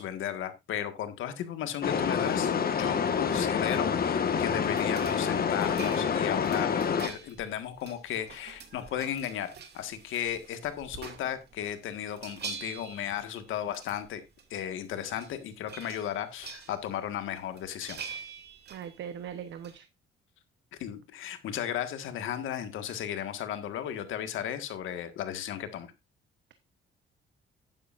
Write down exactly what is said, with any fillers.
venderla, pero con toda esta información que tú me das, yo considero que deberíamos sentarnos y hablar, porque entendemos como que nos pueden engañar. Así que esta consulta que he tenido con, contigo me ha resultado bastante eh, interesante y creo que me ayudará a tomar una mejor decisión. Ay, Pedro, me alegra mucho. Muchas gracias, Alejandra. Entonces seguiremos hablando luego y yo te avisaré sobre la decisión que tome.